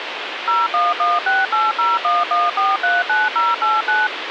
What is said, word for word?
(no speech)